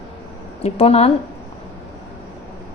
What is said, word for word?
இப்போ நான்